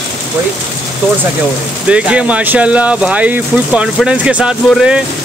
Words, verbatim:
कोई तोड़ सके वो। देखिए माशाल्लाह भाई फुल कॉन्फिडेंस के साथ बोल रहे हैं